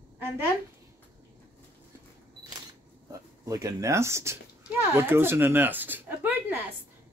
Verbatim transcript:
And then... Uh, like a nest? Yeah. What goes a, in a nest? A bird nest.